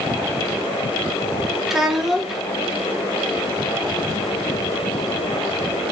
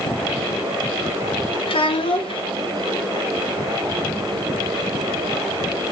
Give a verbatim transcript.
Kamu